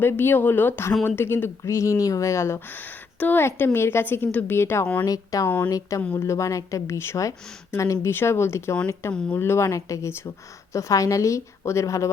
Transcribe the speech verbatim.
বিয়ে হলো তার মধ্যে কিন্তু গৃহিণী হয়ে গেল। তো একটা মেয়ের কাছে কিন্তু বিয়েটা অনেকটা অনেকটা মূল্যবান একটা বিষয়, মানে বিষয় বলতে কি অনেকটা মূল্যবান একটা কিছু। তো ফাইনালি ওদের ভালোবাসা